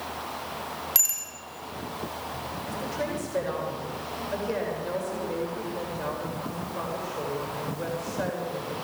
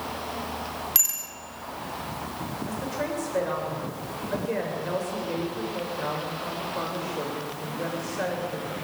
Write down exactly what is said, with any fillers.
As the train sped on, again Elsie laid her head down upon her father's shoulder and wept silently.